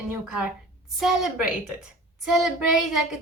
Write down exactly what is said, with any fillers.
a new car, celebrate it. Celebrate like a